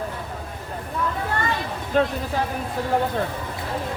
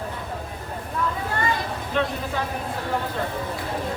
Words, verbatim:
Bro, sino sa akin sa labas yun?